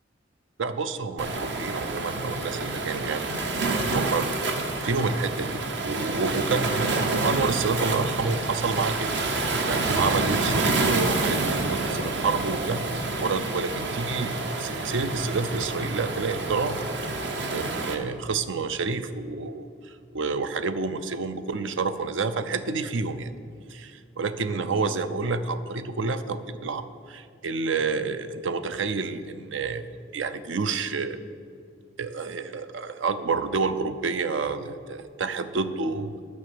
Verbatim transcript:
لأ بُص، هو التوفيق عمومًا أو الناس اللي كان يعني هم فيهم الحتّة دي، و و وكان أنور السادات الله يرحمه حصل معاه كده، يعني هو عمل الحرب وبتاع ولك ولكن تيجي س سيرة السادات في إسرائيل لأ تلاقي احترام، آآ خصم شريف و و وحاربهم وكسبهم بكل شرف ونزاهة، فالحتّة دي فيهم يعني، ولكن هو زي ما باقول لك عبقريته كلّها في توجيه العرب. ال أنت متخيّل إن يعني جيوش آآ أكبر دول أوروبية ت تتحد ضده